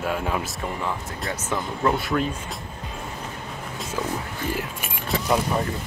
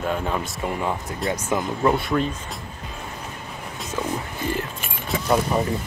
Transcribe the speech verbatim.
Uh, now I'm just going off to grab some groceries. So yeah, I thought I'd probably gonna